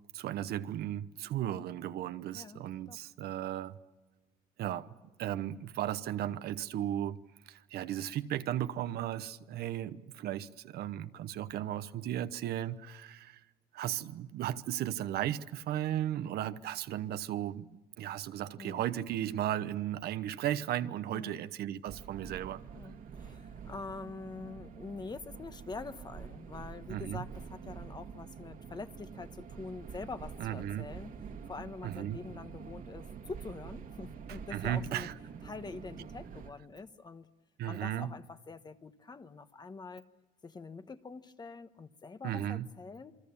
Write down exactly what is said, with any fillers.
zu einer sehr guten Zuhörerin geworden bist. Ja, Und, doch. äh, ja, ähm, war das denn dann, als du, ja, dieses Feedback dann bekommen hast: „Hey, vielleicht, ähm, kannst du ja auch gerne mal was von dir erzählen.“ Hast hat ist dir das dann leicht gefallen oder hast du dann das so ja, hast du gesagt: „Okay, Mhm. heute gehe ich mal in ein Gespräch rein und heute erzähle ich was von mir selber?“ Mhm. Ähm, ne, es ist mir schwergefallen, weil, wie gesagt, Mhm. das hat ja dann auch was mit Verletzlichkeit zu tun, selber was zu Mhm. erzählen, vor allem, wenn man sein Leben Mhm. lang gewohnt ist, zuzuhören und das ja auch Mhm. schon Teil der Identität geworden ist und man das auch Mhm. einfach sehr, sehr gut kann und auf einmal sich in den Mittelpunkt stellen und selber was Mhm. erzählen